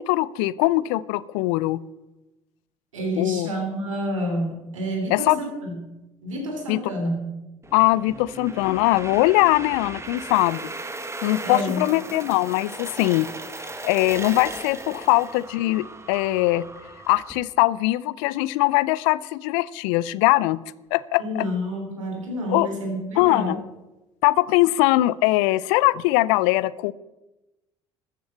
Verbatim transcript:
Por o quê? Como que eu procuro? Ele O chama, eh, É Vitor só Santana. Vitor Vitor Santana. ah, Vitor Santana. Ah, vou olhar, né, Ana, quem sabe? Não posso te É. prometer não, mas assim, é, não vai ser por falta de é, artista ao vivo que a gente não vai deixar de se divertir, eu te garanto. Não, claro que não, vai ser Ô, muito legal. Ana, tava pensando, é, será que a galera